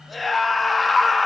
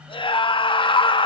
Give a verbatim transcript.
(no speech)